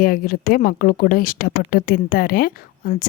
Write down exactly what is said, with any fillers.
ಆಗಿರುತ್ತೆ, ಮಕ್ಕಳು ಕೂಡ ಇಷ್ಟಪಟ್ಟು ತಿಂತಾರೆ. ಒಂದು